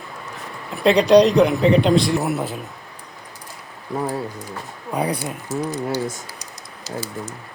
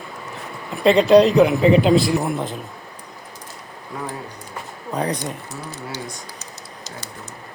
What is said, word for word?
প্যাকেটটা ই করেন, প্যাকেটটা আমি সিল বন্ধ আসলে না হয়ে গেছে হয়ে গেছে হুম হয়ে গেছে একদম।